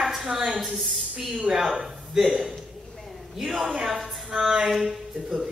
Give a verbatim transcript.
Time to spew out venom. You don't have time to put